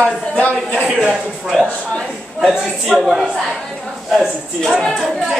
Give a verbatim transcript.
Now, now you're acting fresh. That's his T M I. That's his T M I.